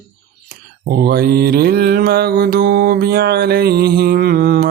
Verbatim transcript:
غير المغضوب عليهم